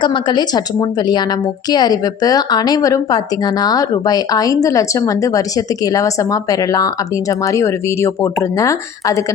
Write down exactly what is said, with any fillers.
வணக்கம் மக்களே, சற்று முன் வெளியான முக்கிய அறிவிப்பு. அனைவரும் பார்த்திங்கன்னா ரூபாய் ஐந்து லட்சம் வந்து வருஷத்துக்கு இலவசமாக பெறலாம் அப்படின்ற மாதிரி ஒரு வீடியோ போட்டிருந்தேன். அதுக்கு